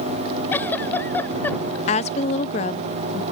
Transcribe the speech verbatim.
As for the little grub,